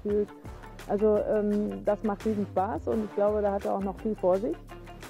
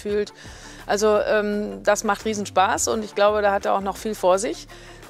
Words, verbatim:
fühlt. Also ähm, das macht riesen Spaß und ich glaube, da hat er auch noch viel vor sich.